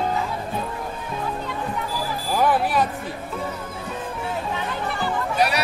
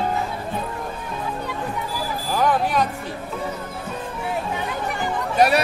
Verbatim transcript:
আমি আছি।